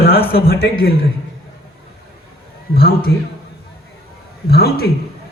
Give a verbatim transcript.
राह से भटक गेल रही। भामती भामती